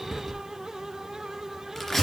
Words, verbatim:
(no speech)